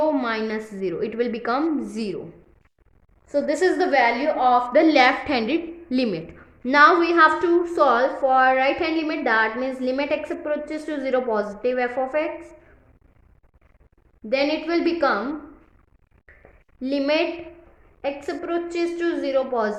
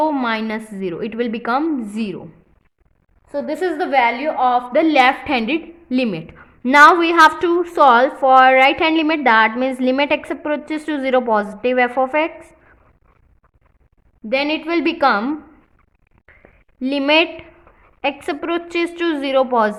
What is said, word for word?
minus zero, it will become zero. So this is the value of the left-handed limit. Now we have to solve for right-hand limit. That means limit x approaches to zero, positive f of x. Then it will become limit x approaches to zero, positive